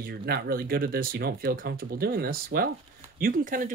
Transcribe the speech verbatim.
you're not really good at this, you don't feel comfortable doing this, well, you can kind of do